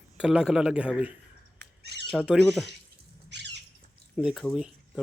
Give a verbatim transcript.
ਕੱਲਾ ਕੱਲਾ ਲੱਗਿਆ ਹੋਇਆ ਬਈ। ਚੱਲ ਤੋਰੀ ਪੁੱਤ, ਦੇਖੋ ਬਈ।